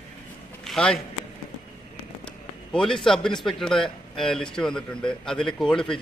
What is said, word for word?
Hi, police sub ഇൻസ്പെക്ടറുടെ list വന്നിട്ടുണ്ട്. അതിൽ qualification